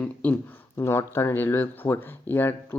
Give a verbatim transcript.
in Northern Railway for year two